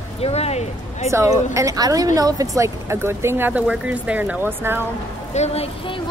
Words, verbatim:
You're right. I so, do. And I don't even know if it's like a good thing that the workers there know us now. They're like, hey,